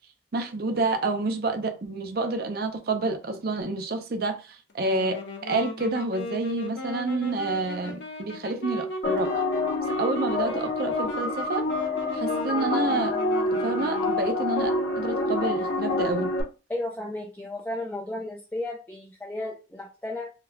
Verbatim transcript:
محدودة أو مش باقد مش باقدر إن أنا أتقبّل أصلًا إن الشخص ده آآ قال كده، هو إزاي مثلًا آآ بيخالفني ر الرأي. بس أول ما بدأت أقرأ في الفلسفة، حسّيت إن أنا فاهمة، بقيت إن أنا قادرة أتقبّل الاختلاف ده أوي. أيوه فاهماكِ، هو فعلًا موضوع النسبية بيخلّينا نقتنع